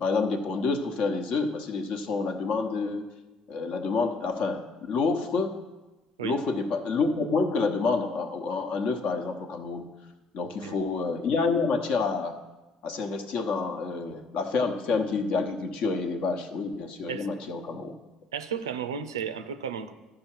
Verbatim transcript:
par exemple, des pondeuses pour faire les œufs, parce que les œufs sont la demande, euh, la demande, enfin, l'offre, oui. l'offre moins que la demande en, en, en œufs, par exemple, au Cameroun. Donc, il faut, euh, il y a une matière à, à s'investir dans euh, la ferme, ferme qui est d'agriculture et élevage. Oui, bien sûr, il y a une matière au Cameroun. Est-ce que le Cameroun, c'est un peu comme en